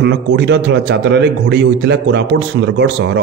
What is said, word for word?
କୋଡ଼ିର ଧଳା ଚାଦରରେ ଘୋଡ଼େଇ ହୋଇଥିଲା କୋରାପୁଟ ସୁନ୍ଦରଗଡ଼ ସହର।